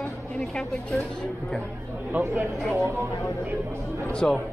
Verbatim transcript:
In a Catholic church. Okay. Oh. So